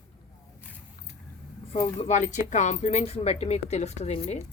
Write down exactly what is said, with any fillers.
So వాళ్ళు ఇచ్చే కాంప్లిమెంట్స్ని బట్టి మీకు తెలుస్తుందండి.